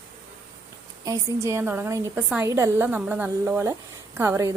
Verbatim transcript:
Icing ചെയ്യാൻ തുടങ്ങണം. ഇനിയിപ്പോൾ സൈഡെല്ലാം നമ്മൾ നല്ലപോലെ കവർ ചെയ്ത്